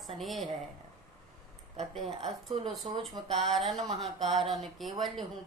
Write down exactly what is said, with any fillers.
स्नेह है। कहते हैं अस्थूल सूक्ष्म कारण महाकारण केवल्य हूँ